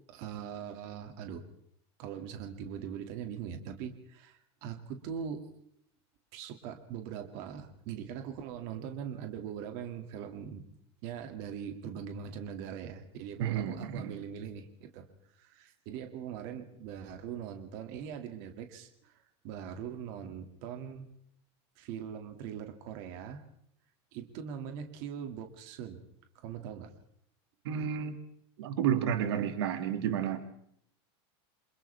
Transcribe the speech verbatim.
uh, aduh, kalau misalkan tiba-tiba ditanya bingung ya. Tapi aku tuh suka beberapa gini, karena aku kalau nonton kan ada beberapa yang filmnya dari berbagai macam negara ya. Jadi aku aku, aku Mm-mm. milih-milih nih gitu. Jadi aku kemarin baru nonton, ini ada di Netflix, baru nonton film thriller Korea, itu namanya Kill Boksun. Kamu tahu nggak? Hmm, aku belum pernah dengar nih. Nah, ini gimana?